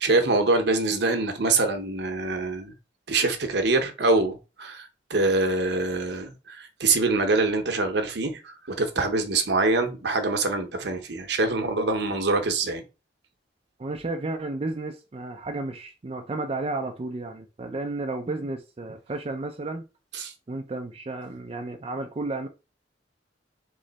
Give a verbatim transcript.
شايف موضوع البيزنس ده انك مثلا آه، تشفت كارير او ت... تسيب المجال اللي انت شغال فيه وتفتح بيزنس معين بحاجة مثلا انت فاهم فيها. شايف الموضوع ده من منظورك ازاي؟ وانا شايف يعني البيزنس ما- حاجه مش معتمد عليها على طول، يعني فلان لو بيزنس فشل مثلا وانت مش يعني عمل كل